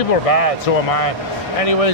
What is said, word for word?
People are bad, so am I. Anyways.